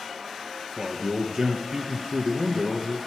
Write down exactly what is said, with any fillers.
So the old gent peeking through the window